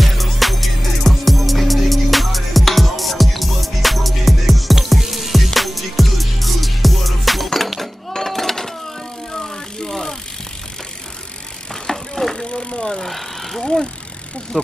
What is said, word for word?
Нормально. Живой?